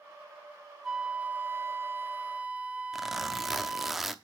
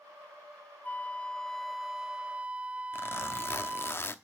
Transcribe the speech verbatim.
(no speech)